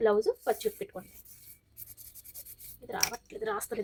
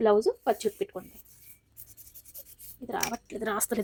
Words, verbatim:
Blouse పచ్చి పెట్టుకోండి. ఇది రావట్లేదు, రాస్తలేదు.